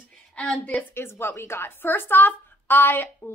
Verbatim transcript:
And this is what we got. First off, I